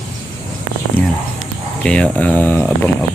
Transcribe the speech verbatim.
Yan. Kaya uh, abang-abang